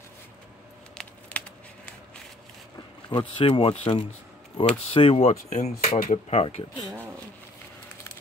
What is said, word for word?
Let's see what's in. Let's see what's inside the package. Wow.